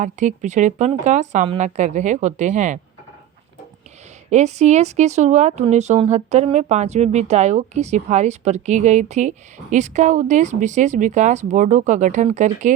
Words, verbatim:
आर्थिक पिछड़ेपन का सामना कर रहे होते हैं। एस सी एस की शुरुआत उन्नीस सौ उनहत्तर में पाँचवें वित्त आयोग की सिफारिश पर की गई थी। इसका उद्देश्य विशेष विकास बोर्डों का गठन करके